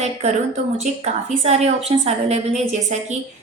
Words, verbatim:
set करूँ तो मुझे काफ़ी सारे ऑप्शंस अवेलेबल है, जैसा कि